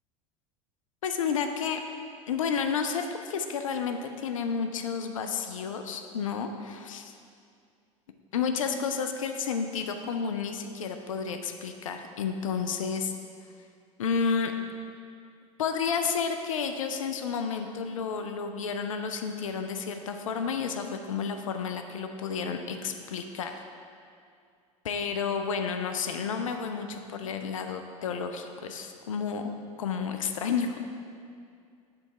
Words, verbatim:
Pues mira que, bueno, no sé porque es que realmente tiene muchos vacíos, ¿no? Muchas cosas que el sentido común ni siquiera podría explicar. Entonces, mm, podría ser que ellos en su momento lo, lo vieron o lo sintieron de cierta forma y esa fue como la forma en la que lo pudieron explicar. Pero bueno, no sé, no me voy mucho por el lado teológico, es como, como extraño.